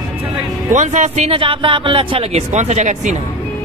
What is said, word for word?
कौन सा सीन है जो आप मतलब अच्छा लगे? कौन सा जगह का सीन है?